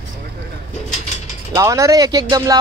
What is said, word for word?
लावा ना रे, एक एकदम लावा.